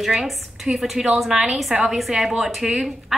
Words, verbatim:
drinks, two for two dollars ninety, so obviously I bought two. I